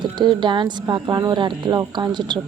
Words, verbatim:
Dance பார்க்கலான்னு ஒரு இடத்துல உட்காந்துட்டு இருக்கோம்.